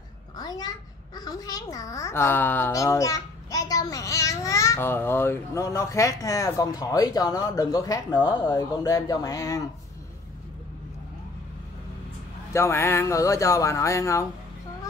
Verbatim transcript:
Ôi nó, nó không khát nữa. À ơi. Cho, cho mẹ ăn á. Trời ơi, nó nó khát ha, con thổi cho nó đừng có khát nữa rồi con đem cho mẹ ăn. Cho mẹ ăn rồi có cho bà nội ăn không?